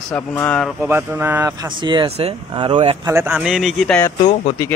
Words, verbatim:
আপোনাৰ কবাত না ফাঁচিয়ে আছে আৰু একফালে টানে নেকি টায়াৰটো গতিকে